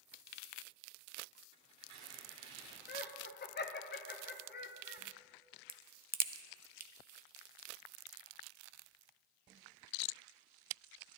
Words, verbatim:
(no speech)